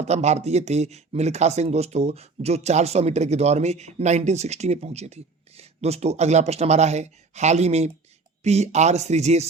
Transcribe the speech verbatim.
प्रथम भारतीय थे मिल्खा सिंह दोस्तों, जो चार सौ मीटर की दौड़ में उन्नीस सौ साठ में पहुंचे थे। दोस्तों अगला प्रश्न हमारा है, हाल ही में पी आर श्रीजेश